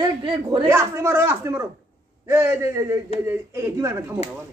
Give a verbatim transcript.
ঘরে আসতে মারো আসতে মারো এই এই এই এই এই এই মারবে থামো